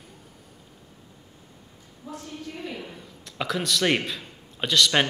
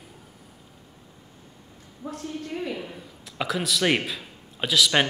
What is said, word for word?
What are you doing? I couldn't sleep. I just spent